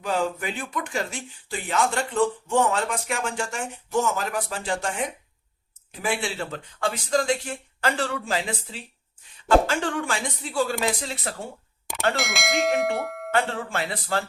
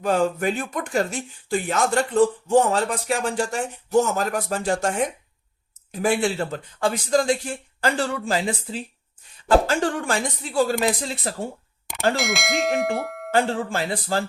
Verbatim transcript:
Value put कर दी तो याद रख लो वो हमारे पास क्या बन जाता है, वो हमारे पास बन जाता है इमेजिनरी नंबर। अब इसी तरह देखिए अंडर रूट माइनस थ्री। अब अंडर रूट माइनस थ्री को अगर मैं ऐसे लिख सकूं, under root three into under root minus one,